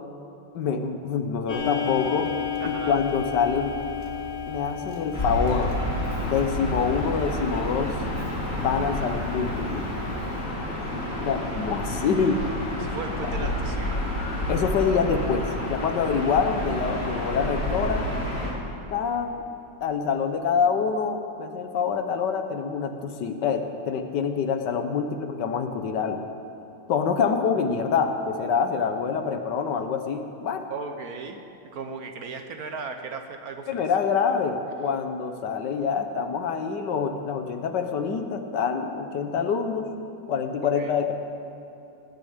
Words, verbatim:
Me, nosotros tampoco. Y Ajá. cuando salen, me hacen el favor, décimo uno, décimo dos, van al salón público. ¿Cómo así? Eso fue después de la actuación. Eso fue días después. Ya cuando averiguaron, llegó la rectora, va al salón de cada uno, me hacen el favor, a tal hora tenemos una actuación, eh, tienen que ir al salón múltiple porque vamos a discutir algo. Todos nos quedamos como que mierda, ¿qué será? ¿Será algo de la prepron o algo así? Bueno. Ok, como que creías que no era, que era algo que no era grave. Cuando sale ya, estamos ahí, los, las ochenta personitas, tal, ochenta alumnos, cuarenta y cuarenta okay. de